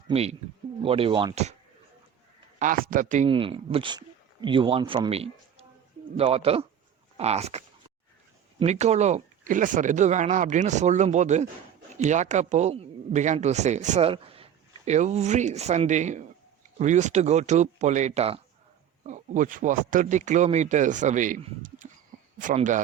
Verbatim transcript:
me. What do you want? Ask the thing which you want from me. The author ask. Nicolas இல்லை sir எதுவும் வேணாம் அப்படின்னு சொல்லும்போது யாக்கோபோ began to say, Sir, every Sunday we used to go to Poleta, which was thirty kilometers away from there.